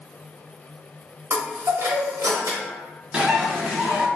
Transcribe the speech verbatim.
(no speech)